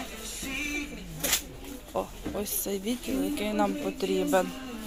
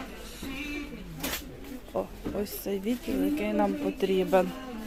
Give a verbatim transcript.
О, ось цей відділ, який нам потрібен.